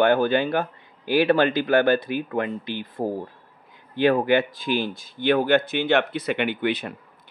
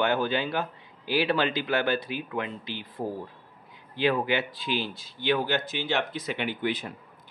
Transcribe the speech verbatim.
Y हो जाएगा eight multiply by three twenty four. ये हो गया चेंज, ये हो गया चेंज आपकी सेकंड इक्वेशन।